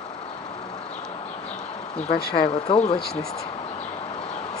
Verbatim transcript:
Небольшая вот облачность.